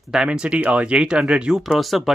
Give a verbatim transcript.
Dimensity uh, eight hundred U processor, but